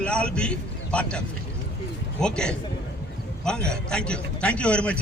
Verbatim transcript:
I'll be part of it. Okay. Thank you. Thank you very much.